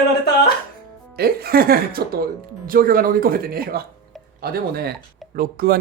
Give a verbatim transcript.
やられた。えちょっと状況が飲み込めてねえわ。あでもねロックは